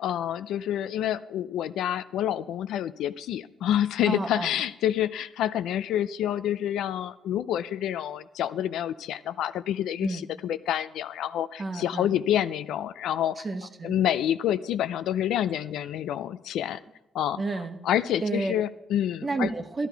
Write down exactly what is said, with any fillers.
呃，就是因为我我家我老公他有洁癖，啊，所以他哦哦。就是他肯定是需要就是让如果是这种饺子里面有钱的话，他必须得是洗得嗯。特别干净，然后洗好几嗯嗯。遍那种，然后是是。每一个基本上都是亮晶晶那种钱，啊。嗯，而且其实对。嗯，而那你会